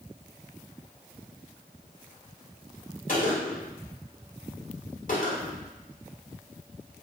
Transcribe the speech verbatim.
(no speech)